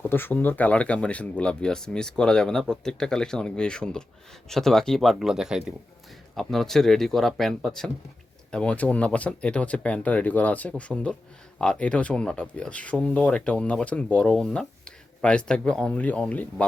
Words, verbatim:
কত সুন্দর colour কম্বিনেশনগুলো viewers, miss করা যাবে না, প্রত্যেকটা কালেকশন অনেক বেশি সুন্দর। সাথে বাকি পার্টগুলো দেখাই দিব। আপনার হচ্ছে রেডি করা প্যান্ট পাচ্ছেন এবং হচ্ছে ওড়না পাচ্ছেন। এটা হচ্ছে প্যান্টটা রেডি করা আছে, খুব সুন্দর। আর এটা হচ্ছে ওড়নাটা ভিউয়ার্স, সুন্দর একটা ওড়না পাচ্ছেন, বড় ওড়না। প্রাইস থাকবে অনলি অনলি